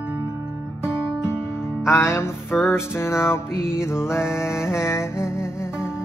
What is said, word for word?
I am the first and I'll be the last.